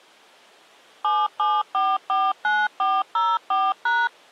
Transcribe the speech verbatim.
(no speech)